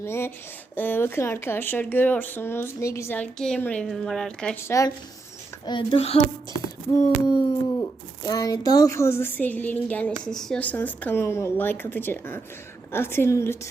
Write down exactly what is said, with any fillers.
Ee, bakın arkadaşlar, görüyorsunuz ne güzel gamer evim var arkadaşlar. Ee, daha bu yani daha fazla serilerin gelmesini istiyorsanız kanalıma like atacağım. Atın lütfen.